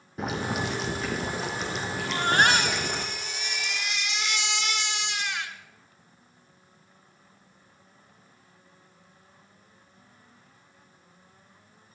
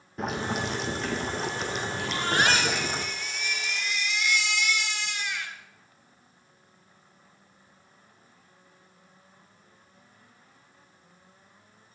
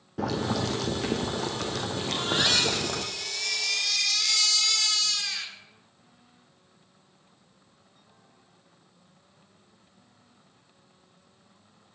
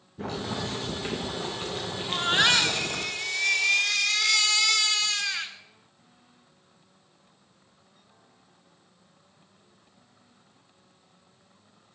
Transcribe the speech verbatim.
(no speech)